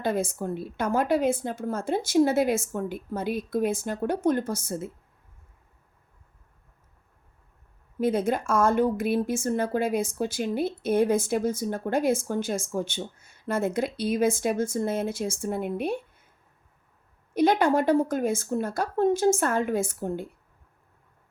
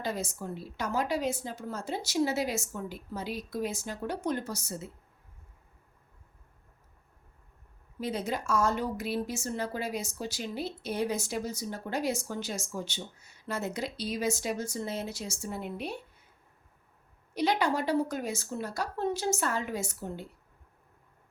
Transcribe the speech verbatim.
టమాటా వేసుకోండి. టమాటా వేసినప్పుడు మాత్రం చిన్నదే వేసుకోండి, మరీ ఎక్కువ వేసినా కూడా పులుపు వస్తుంది. మీ దగ్గర ఆలు, గ్రీన్ పీస్ ఉన్నా కూడా వేసుకోవచ్చండి. ఏ వెజిటేబుల్స్ ఉన్నా కూడా వేసుకొని చేసుకోవచ్చు. నా దగ్గర ఈ వెజిటేబుల్స్ ఉన్నాయని చేస్తున్నానండి. ఇలా టమాటా ముక్కలు వేసుకున్నాక కొంచెం సాల్ట్ వేసుకోండి.